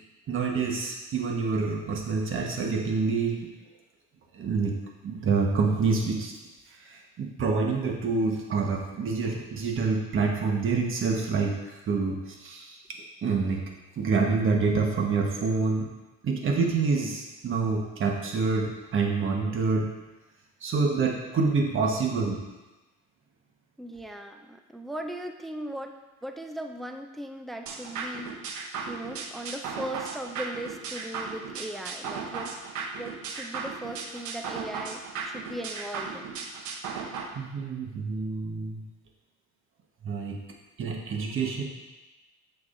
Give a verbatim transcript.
Nowadays, even your personal chats are getting the like, the companies which providing the tools or the digital, digital platform there itself like uh, uh, like grabbing the data from your phone, like everything is now captured and monitored, so that could be possible. Yeah. What do you think? What What is the one thing that should be, you know, on the first of the list to do with A I? Like what what should be the first thing that A I should be involved in? Mhm. Like in education.